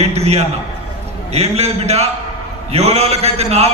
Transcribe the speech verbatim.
ఏంటిది అన్న ఏం లేదు బిడ్డ ఎవరెవరికైతే నాలుగు